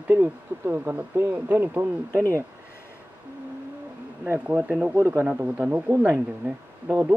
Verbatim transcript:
出ることかな、手にとん手にねこうやって残るかなと思ったら残んないんだよね。だからど